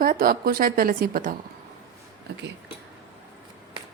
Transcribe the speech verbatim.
तो आपको शायद पहले से ही पता हो। ओके